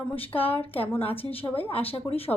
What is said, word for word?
নমস্কার, কেমন আছেন সবাই? আশা করি সব